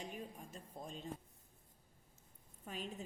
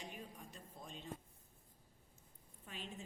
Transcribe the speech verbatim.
value of the polynomial. Find the